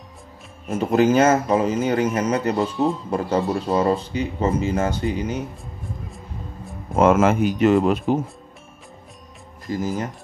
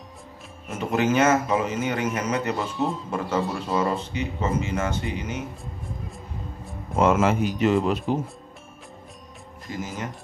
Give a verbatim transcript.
Untuk ringnya, kalau ini ring handmade ya bosku, bertabur Swarovski. Kombinasi ini warna hijau ya bosku, sininya